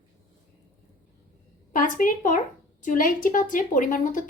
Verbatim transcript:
পাঁচ মিনিট পর চুলা একটি পাত্রে পরিমাণ মতো